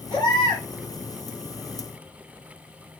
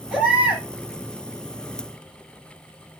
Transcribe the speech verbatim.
(no speech)